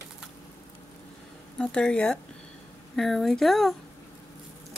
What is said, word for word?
Not there yet. There we go.